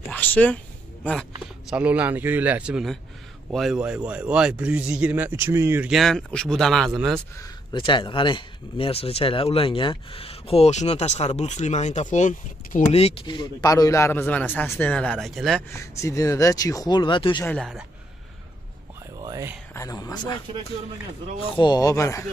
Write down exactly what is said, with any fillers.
Yaxşı. Mana salonlarni ko'ringlarchi buni. Voy voy voy voy bir yuz yigirma uch ming yurgan ushbu Damazimiz. Richaylar, qarang, Mers richaylar ulangan. Xo'sh, shundan tashqari bluetooth magnitofon, polik, paroylarimiz mana saslanalari akalar. Sidinada chixol va to'shaklari. Voy voy, ana bo'lmasa. Xo'p, mana